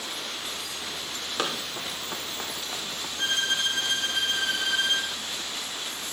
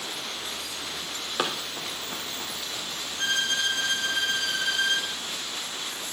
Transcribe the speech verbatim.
(no speech)